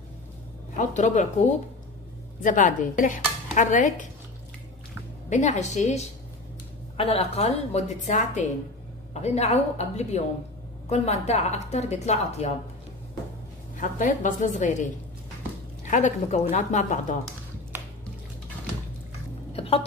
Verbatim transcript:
حط ربع كوب زبادي، ملح، حرك بنقع الشيش على الاقل مده ساعتين، بنقعه قبل بيوم، كل ما انتقع اكتر بيطلع اطيب. حطيت بصله صغيره، حرك المكونات مع بعضها، بحط